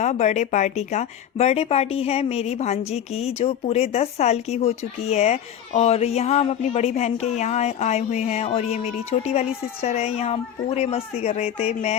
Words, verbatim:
Birthday party का। Birthday party है मेरी भांजी की जो पूरे दस साल की हो चुकी है और यहाँ हम अपनी बड़ी बहन के यहाँ आए हुए हैं और ये मेरी छोटी वाली सिस्टर है। यहाँ हम पूरे मस्ती कर रहे थे। मैं